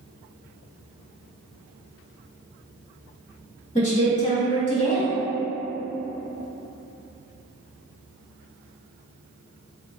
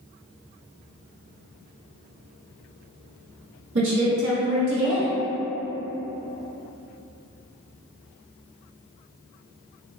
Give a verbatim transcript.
But you didn't tell me where to get it.